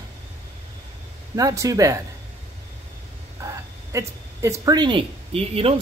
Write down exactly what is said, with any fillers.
Not too bad. Uh, it's it's pretty neat. You, you don't